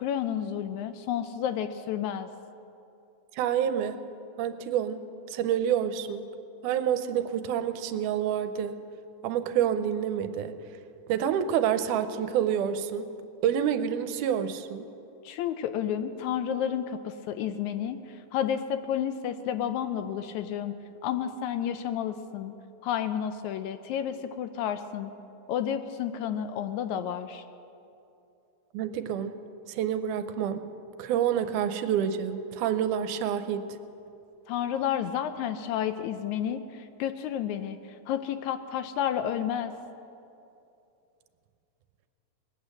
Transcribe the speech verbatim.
Kreon'un zulmü sonsuza dek sürmez. Hikaye mi? Antigon, sen ölüyorsun. Aemon seni kurtarmak için yalvardı. Ama Kreon dinlemedi. Neden bu kadar sakin kalıyorsun? Ölüme gülümsüyorsun. Çünkü ölüm tanrıların kapısı İzmeni. Hades'te Polinices'le babamla buluşacağım. Ama sen yaşamalısın. Haymun'a söyle, Thebes'i kurtarsın. Oedipus'un kanı onda da var. Antigon, seni bırakmam. Kreon'a karşı duracağım. Tanrılar şahit. Tanrılar zaten şahit İzmeni. Götürün beni. Hakikat taşlarla ölmez.